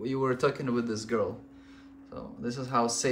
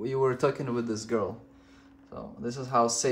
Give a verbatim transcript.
You were talking with this girl. So this is how safe